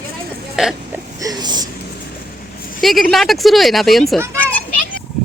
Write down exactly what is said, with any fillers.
एक एक नाटक सुरू आहे ना आता यांचं.